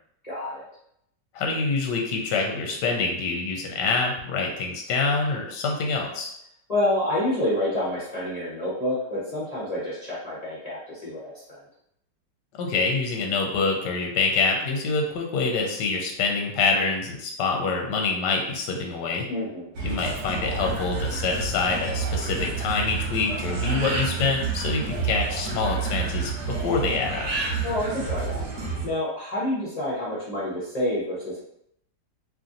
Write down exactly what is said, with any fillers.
How do you usually keep track of your spending? Do you use an app, write things down, or something else? Okay, using a notebook or your bank app gives you a quick way to see your spending patterns and spot where money might be slipping away. You might find it helpful to set aside a specific time each week to review what you spent so you can catch small expenses before they add up.